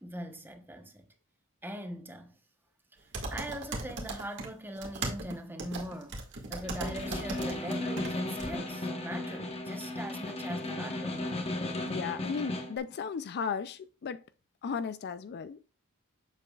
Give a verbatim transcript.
Well said, well said. And uh, I also think the hard work alone isn't enough anymore. The preparation, the techniques, and skills matter just as much as the hard work. Yeah, I mean, that sounds harsh, but honest as well.